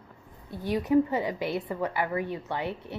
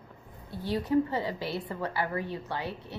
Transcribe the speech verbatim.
You can put a base of whatever you'd like in